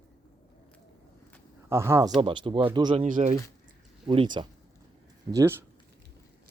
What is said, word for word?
Aha, zobacz, tu była dużo niżej ulica. Widzisz?